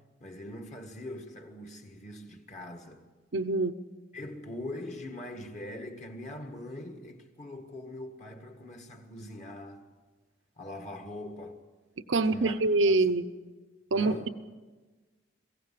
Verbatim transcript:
mas ele não fazia o, o serviço de casa. Uhum. Depois de mais velha, que a minha mãe é que colocou o meu pai para começar a cozinhar, a lavar roupa, E a como que trabalhar em casa. ele, como que Hã?